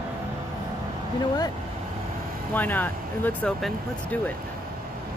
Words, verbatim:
You know what? Why not? It looks open. Let's do it.